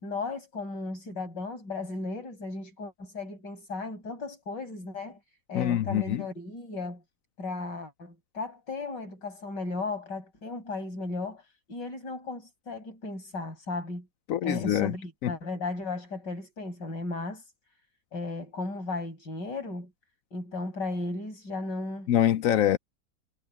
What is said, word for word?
nós, como cidadãos brasileiros, a gente consegue pensar em tantas coisas, né, para Uhum. melhoria, para para ter uma educação melhor, para ter um país melhor, e eles não conseguem pensar, sabe, Pois é, é. sobre isso. Na verdade, eu acho que até eles pensam, né, mas é, como vai dinheiro, então para eles já não. Não interessa.